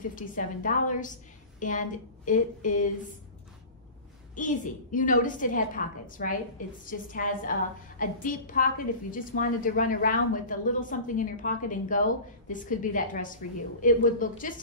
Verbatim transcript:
fifty-seven dollars, and it is easy. You noticed it had pockets, right? It just has a, a deep pocket. If you just wanted to run around with a little something in your pocket and go, this could be that dress for you. It would look just